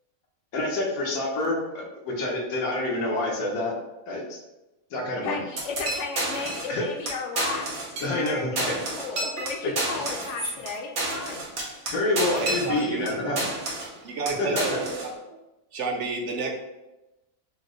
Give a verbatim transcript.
And I said for supper, which I did. I don't even know why I said that. It's not kind of. Okay. It's okay. It may, it may be our last. I know. Okay. Cool. We can call it that today. Very well, and be, you know. You gotta get Sean B. The next.